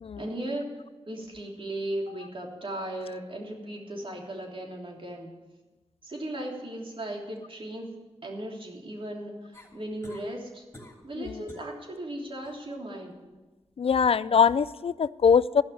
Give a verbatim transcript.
And Hmm. here we sleep late, wake up tired, and repeat the cycle again and again. City life feels like it drains energy even when you rest. Villages actually recharge your mind. Yeah, and honestly, the cost of